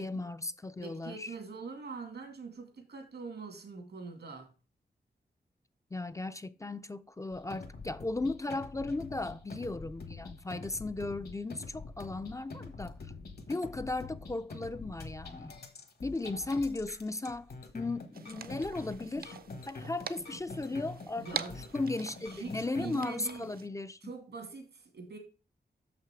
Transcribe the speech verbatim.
maruz Etki kalıyorlar. etmez olur mu Handancığım? Çok dikkatli olmalısın bu konuda. Ya gerçekten çok e, artık ya olumlu taraflarını da biliyorum. Yani faydasını gördüğümüz çok alanlar var da bir o kadar da korkularım var yani. Ne bileyim sen ne diyorsun? Mesela n- neler olabilir? Hani herkes bir şey söylüyor artık Ya ufkum genişledi. Hiç Nelere maruz bilmediğin kalabilir? çok basit e,